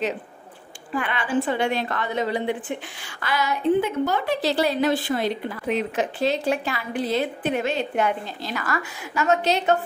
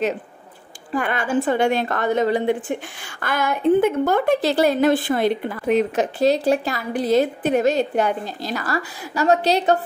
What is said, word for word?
வராதுன்னு சொல்கிறது என் காதில் விழுந்துருச்சு. இந்த பர்த்டே கேக்கில் என்ன விஷயம் இருக்குன்னா, இருக்க கேக்கில் கேண்டில் ஏற்றிடவே ஏற்றிடாதீங்க. ஏன்னா நம்ம கேக்கை